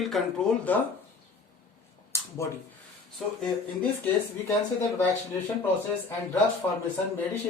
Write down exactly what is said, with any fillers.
control the body. So in this case we can say that vaccination process and drugs formation, medicine